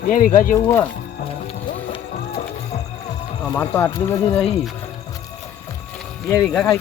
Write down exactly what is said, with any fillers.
બે વીઘા જેવું હોય અમારે તો આટલી બધી રહી બે વીઘા ખાલી